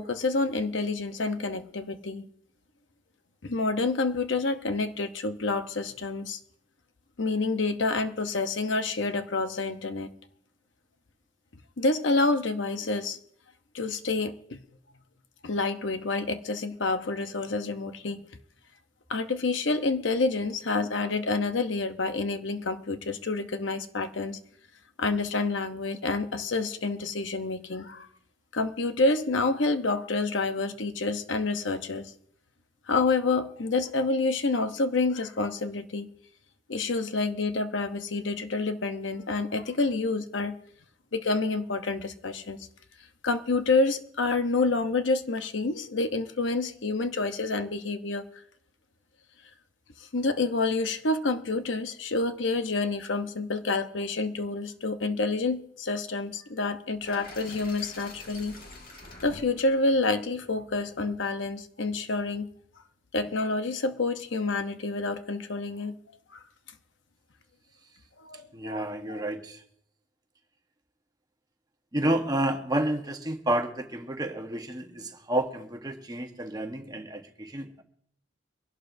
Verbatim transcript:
focuses on intelligence and connectivity. Modern computers are connected through cloud systems, meaning data and processing are shared across the internet. This allows devices to stay lightweight while accessing powerful resources remotely. Artificial intelligence has added another layer by enabling computers to recognize patterns, understand language, and assist in decision making. Computers now help doctors, drivers, teachers, and researchers. However, this evolution also brings responsibility. Issues like data privacy, digital dependence, and ethical use are becoming important discussions. Computers are no longer just machines, they influence human choices and behavior. The evolution of computers show a clear journey from simple calculation tools to intelligent systems that interact with humans naturally. The future will likely focus on balance, ensuring technology supports humanity without controlling it. Yeah, you're right. You know, uh, one interesting part of the computer evolution is how computers change the learning and education